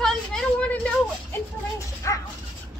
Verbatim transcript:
Honey, they don't want to know information. Ow.